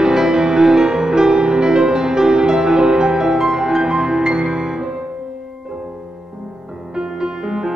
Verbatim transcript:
(no speech)